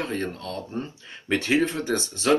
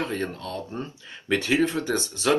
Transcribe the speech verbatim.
Bakterienarten mit Hilfe des